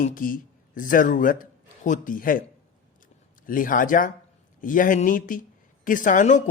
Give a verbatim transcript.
की जरूरत होती है। लिहाजा यह नीति किसानों को